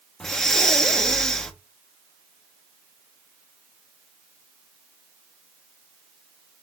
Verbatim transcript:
(no speech)